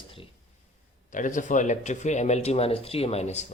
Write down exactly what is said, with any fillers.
three. That is for electric field, M L T minus three, A minus one.